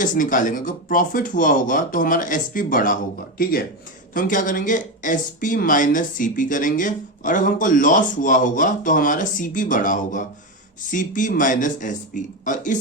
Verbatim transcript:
निकालेंगे, अगर प्रॉफिट हुआ होगा तो हमारा एसपी बड़ा होगा, ठीक है। तो हम क्या करेंगे, एसपी माइनस सीपी करेंगे, और अगर हमको लॉस हुआ होगा तो हमारा सीपी बड़ा होगा, सीपी माइनस एसपी। और इस